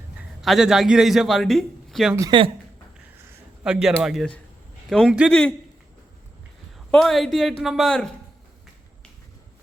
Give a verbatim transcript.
આજે જાગી રહી છે પાર્ટી, કેમ કે અગિયાર વાગ્યા છે. કે ઊંઘતી હતી? ઓ એટી એટ નંબર